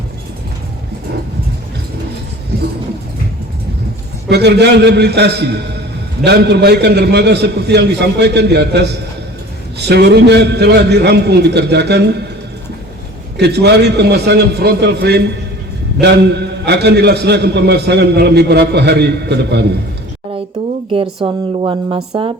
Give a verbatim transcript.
Pekerjaan rehabilitasi dan perbaikan dermaga seperti yang disampaikan di atas seluruhnya telah dirampung dikerjakan kecuali pemasangan frontal frame dan akan dilaksanakan pemasangan dalam beberapa hari ke depan. Sementara itu, Gerson Luan Masa